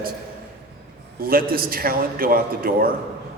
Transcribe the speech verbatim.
let this talent go out the door